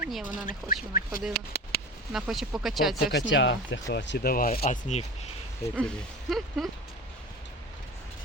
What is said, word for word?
Ні, вона не хоче, вона ходила. Вона хоче покачатися в снігу. Покачатися хоче, давай, а сніг.